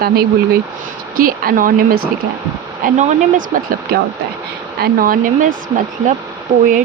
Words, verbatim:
बताना ही भूल गई कि एनोनिमस लिखा है। एनोनिमस मतलब क्या होता है? एनोनिमस मतलब पोएट